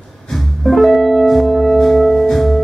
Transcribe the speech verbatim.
(no speech)